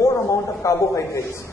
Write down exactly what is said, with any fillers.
more amount of carbohydrates.